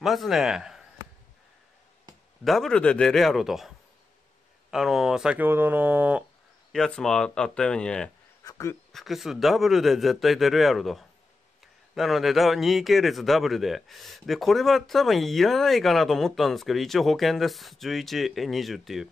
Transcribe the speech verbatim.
まずね、ダブルで出るやろと。あのー、先ほどのやつもあったようにね、複, 複数ダブルで絶対出るやろと。なのでに系列ダブルで。で、これは多分いらないかなと思ったんですけど、一応保険です。じゅういち、にじゅうっていう。